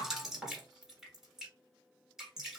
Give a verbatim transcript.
(no speech)